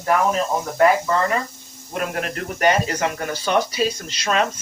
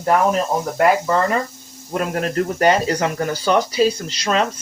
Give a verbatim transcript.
down on the back burner. What I'm going to do with that is I'm going to saute some shrimps.